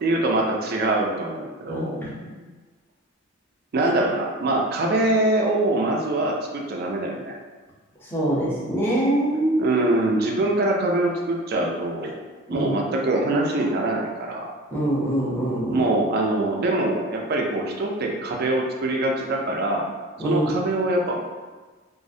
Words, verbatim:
ていうとまた違うと思うけど、なんだろうな、まあ壁をまずは作っちゃダメだよね。そうですね。うん、自分から壁を作っちゃうと、もう全く話にならないから、うんうんうん、もうあのでもやっぱりこう人って壁を作りがちだから、その壁をやっぱ